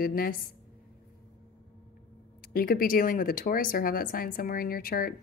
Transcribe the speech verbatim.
Goodness. You could be dealing with a Taurus or have that sign somewhere in your chart.